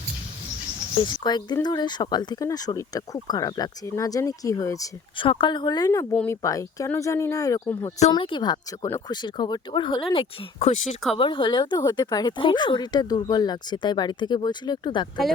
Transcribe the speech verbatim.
বেশ কয়েকদিন ধরে সকাল থেকে না শরীরটা খুব খারাপ লাগছে, না জানি কি হয়েছে। সকাল হলেই না বমি পাই, কেন জানি না এরকম হচ্ছে। তোমরা কি ভাবছো কোনো খুশির খবর টবর হলো নাকি? খুশির খবর হলেও তো হতে পারে, তাই না? শরীরটা দুর্বল লাগছে, তাই বাড়ি থেকে বলছিল একটু ডাক্তার